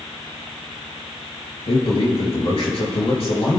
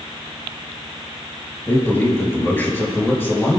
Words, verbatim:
In belief that the motions of the lips alone